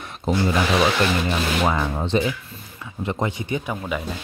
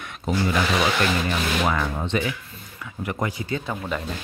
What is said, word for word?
cũng như đang theo dõi kênh nhà mình mua hàng nó dễ. Em sẽ quay chi tiết trong con đẩy này.